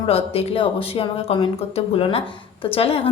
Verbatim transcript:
ব্রত দেখলে অবশ্যই আমাকে কমেন্ট করতে ভুলো না। তো চলো এখন